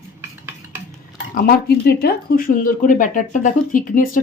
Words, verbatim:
আমার কিন্তু এটা খুব সুন্দর করে ব্যাটারটা দেখো থিকনেসটা